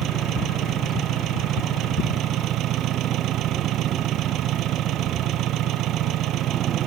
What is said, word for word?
(no speech)